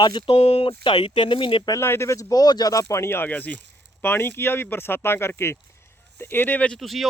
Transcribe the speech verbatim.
ਅੱਜ ਤੋਂ ਢਾਈ ਤਿੰਨ महीने ਪਹਿਲਾਂ ਇਹਦੇ ਵਿੱਚ ਬਹੁਤ ਜ਼ਿਆਦਾ ਪਾਣੀ ਆ ਗਿਆ ਸੀ। ਪਾਣੀ ਕੀ ਆ ਵੀ ਬਰਸਾਤਾਂ ਕਰਕੇ, ਤੇ ਇਹਦੇ ਵਿੱਚ ਤੁਸੀਂ